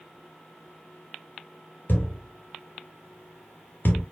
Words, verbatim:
(no speech)